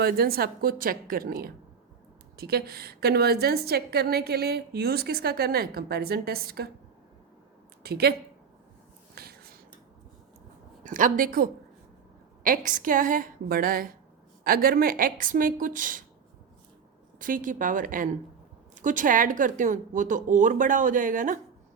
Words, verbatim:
Convergence आपको check करनी है, ठीक है। कन्वर्जेंस चेक करने के लिए यूज़ किसका करना है, कंपैरिजन टेस्ट का, ठीक है। अब देखो x क्या है, बड़ा है। अगर मैं x में कुछ थ्री की पावर n कुछ ऐड करती हूँ वो तो और बड़ा हो जाएगा ना,